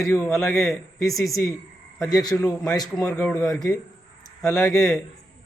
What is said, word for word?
మరియు అలాగే పిసిసి అధ్యక్షులు మహేష్ కుమార్ గౌడ్ గారికి, అలాగే